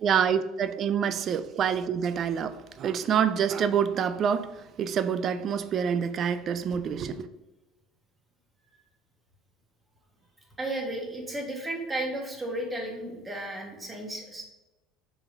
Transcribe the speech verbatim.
Yeah, it's that immersive quality that I love. It's not just about the plot, it's about the atmosphere and the character's motivation. I agree. It's a different kind of storytelling than science.